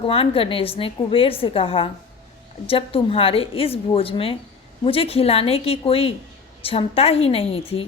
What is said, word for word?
भगवान गणेश ने कुबेर से कहा, जब तुम्हारे इस भोज में मुझे खिलाने की कोई क्षमता ही नहीं थी